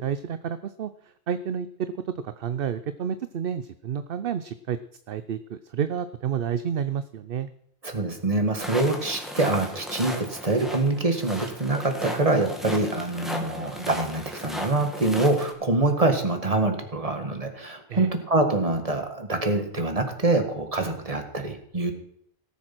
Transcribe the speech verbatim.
大事だからこそ、相手の言ってることとか考えを受け止めつつね、自分の考えもしっかりと伝えていく。それがとても大事になりますよね。そうですね。まあ、それを知って、あ、きちんと伝えるコミュニケーションができてなかったから、やっぱり、あの、ダメになってきたんだなっていうのを、こう思い返してまたハマるところがあるので、本当ええ。パートナーだだけではなくて、こう家族であったり、友